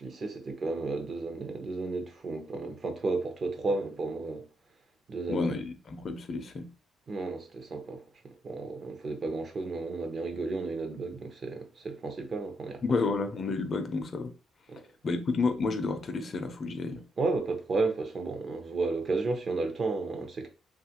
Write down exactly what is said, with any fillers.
Lycée, c'était quand même euh, deux années, deux années de fou hein, quand même. Enfin, toi, pour toi, trois, mais pour moi, euh, deux Ouais, années. non, il est incroyable ce lycée. Non, non, c'était sympa, franchement. Bon, on faisait pas grand-chose, mais on a bien rigolé, on a eu notre bac, donc c'est c'est le principal hein, quand on y Ouais, repense. voilà, on a eu le bac, donc ça va. Bah écoute, moi, moi je vais devoir te laisser là, faut que j'y aille. Ouais, bah, pas de problème, de toute façon, bon, on se voit à l'occasion si on a le temps, on sait